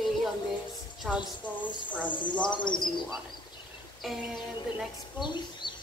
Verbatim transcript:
stay on this child's pose for as long as you want. And the next pose